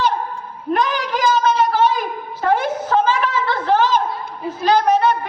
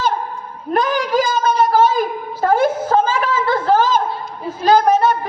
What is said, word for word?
नहीं किया मैंने कोई, सही समय का इंतजार, इसलिए मैंने